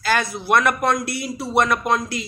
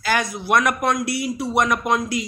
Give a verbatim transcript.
as one upon d into one upon d